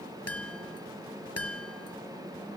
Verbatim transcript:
(no speech)